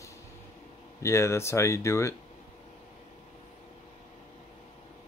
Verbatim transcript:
Yeah, that's how you do it.